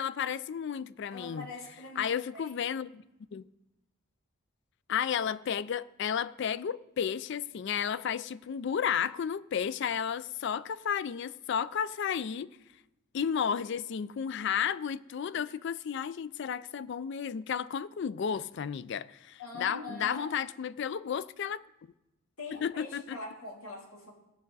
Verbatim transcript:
ela aparece muito pra Ela mim. aparece pra Aí mim eu fico também. vendo o vídeo. Aí ela pega, ela pega o peixe assim, aí ela faz tipo um buraco no peixe, aí ela soca a farinha, soca o açaí e morde assim com o rabo e tudo. Eu fico assim, ai gente, será que isso é bom mesmo? Porque ela come com gosto, amiga. Dá, dá Aham. vontade de comer pelo gosto que ela. Tem um peixe que ela, co- que ela ficou